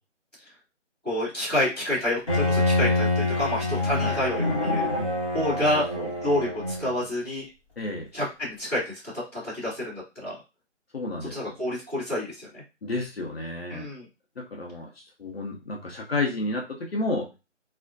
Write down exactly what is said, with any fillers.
こう機械機械に頼それこそ機械に頼ったりとか、ま、人他人頼りっていう方が、そうそうそう。労力を使わずに、ええ。ひゃくてんに近い点数たた叩き出せるんだったら、そうなんですよ。そっちの方が効率効率はいいですよね。ですよね。うん。だから、まあ、しょうなんか社会人になった時も